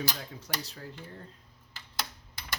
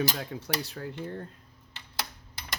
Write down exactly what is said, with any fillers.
Back in place right here.